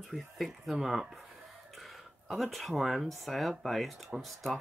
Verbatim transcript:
we think them up. Other times they are based on stuff